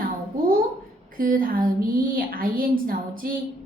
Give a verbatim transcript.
나오고 그 다음이 아이엔지 나오지.